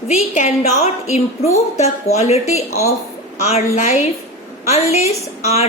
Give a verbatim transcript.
We cannot improve the quality of our life unless our